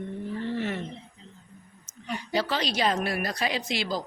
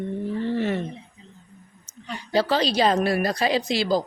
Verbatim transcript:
อืมแล้วก็อีกอย่างหนึ่งนะคะ เอฟ ซี บอก